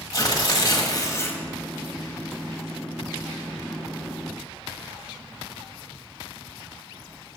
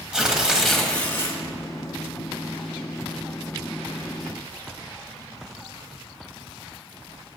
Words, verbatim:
(no speech)